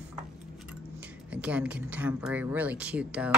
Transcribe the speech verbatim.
Again, contemporary, really cute though.